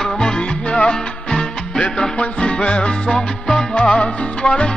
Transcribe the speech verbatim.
armonía le trajo en sus versos toda su alegría.